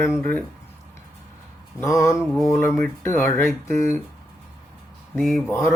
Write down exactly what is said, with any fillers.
என்று நான் ஓலமிட்டு அழைத்து நீ வார